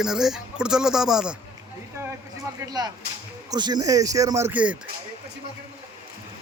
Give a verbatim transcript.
रे कुठं चाललो दाबा आता? कृषी नाही, शेअर मार्केट.